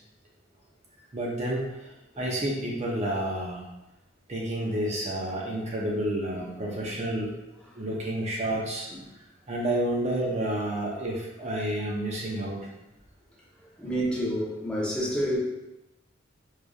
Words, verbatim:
But then I see people uh, taking these uh, incredible uh, professional looking shots, and I wonder uh, if I am missing out. Me too. My sister